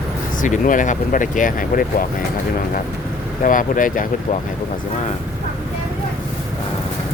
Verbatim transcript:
สิเป็นหน่วยแล้วครับเพิ่นบ่ได้แกะให้บ่ได้ปอกให้ครับพี่น้องครับแต่ว่าผู้ใดจะเพิ่นปอกให้เพิ่นก็สิมา